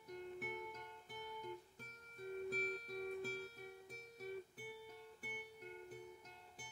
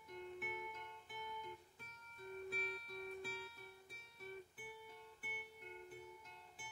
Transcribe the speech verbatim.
(no speech)